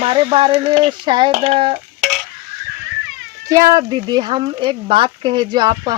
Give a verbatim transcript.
हमारे बारे में शायद क्या दीदी हम एक बात कहे जो आप